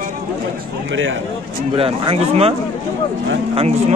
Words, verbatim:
Berapa? Berapa? Angus mah? Angus mah?